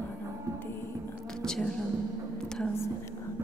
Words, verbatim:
Aranti Atucharam Tham